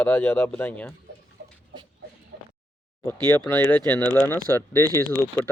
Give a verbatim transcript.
ਜ਼ਿਆਦਾ ਜ਼ਿਆਦਾ ਵਧਾਈਆਂ। ਬਾਕੀ ਆਪਣਾ ਜਿਹੜਾ ਚੈਨਲ ਆ ਨਾ ਸਾਢੇ ਛੇ ਸੌ ਤੋਂ ਉੱਪਰ